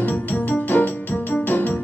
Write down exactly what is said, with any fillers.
(no speech)